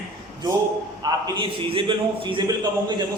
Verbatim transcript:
जो आपके लिए फीजेबल हो, फीजेबल कब होंगे जब वो